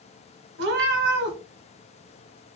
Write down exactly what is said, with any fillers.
(no speech)